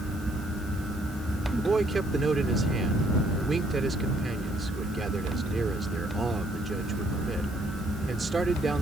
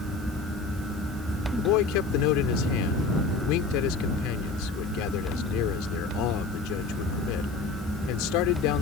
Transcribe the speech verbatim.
The boy kept the note in his hand and winked at his companions, who had gathered as near as their awe of the judge would permit, and started down